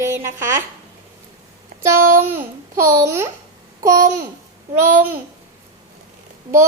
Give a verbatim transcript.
เลยนะคะจงผมคงลงบน